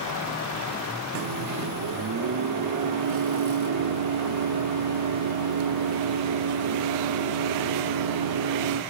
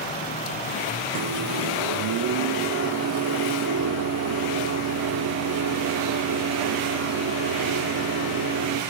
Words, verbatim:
(no speech)